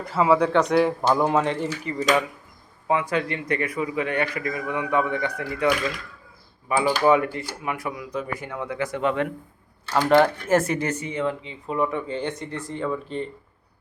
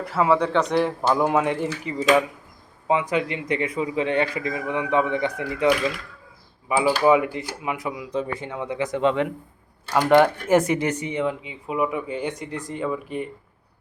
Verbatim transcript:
আমাদের কাছে ভালো মানের ইনকিউবেটর পঞ্চাশ ডিম থেকে শুরু করে একশো ডিমের পর্যন্ত আমাদের কাছে নিতে পারবেন। ভালো কোয়ালিটির মানসম্মত মেশিন আমাদের কাছে পাবেন। আমরা এসি ডিসি এমনকি ফুল অটো এসি ডিসি এমনকি